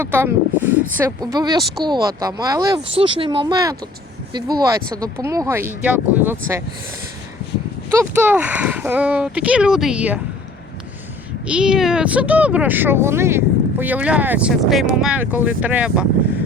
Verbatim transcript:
Там це обов'язково, там, але в слушний момент от, відбувається допомога і дякую за це. Тобто е, такі люди є. І це добре, що вони появляються в той момент, коли треба.